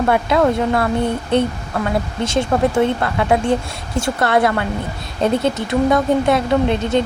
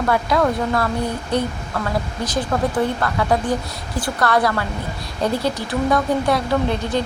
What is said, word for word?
বারটা, ওই জন্য আমি এই মানে বিশেষভাবে তৈরি পাখাটা দিয়ে কিছু কাজ আমার নেই। এদিকে টিটুমদাও কিন্তু একদম রেডি রেডি